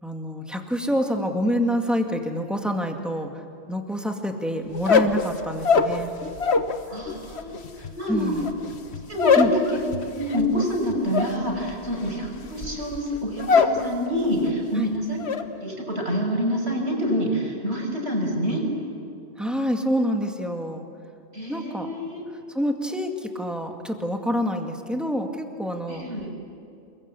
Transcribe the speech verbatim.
あの、百姓様ごめんなさいと言って残さないと、残させてもらえなかったんですね。ああ、なうん。るほど。でもうん。なんか逆にうんうん。残すんだったら、そのお百姓すお百姓さんにごはい。めんなさいって一言謝りなさいねっていう風に言われてたんですね。はい、そうなんですよ。へなんか、え。その地域かちょっとわからないんですけど、結構あのええ。